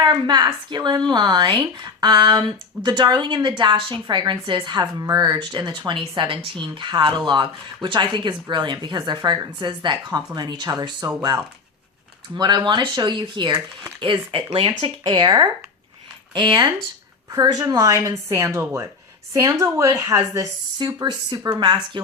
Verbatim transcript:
Our masculine line, um, the Darling and the Dashing fragrances have merged in the twenty seventeen catalog, which I think is brilliant because they're fragrances that complement each other so well. What I want to show you here is Atlantic Air and Persian Lime and Sandalwood. Sandalwood has this super, super masculine